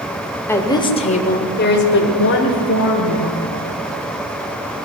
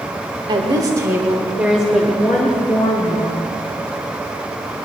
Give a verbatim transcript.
At this table there is but one form.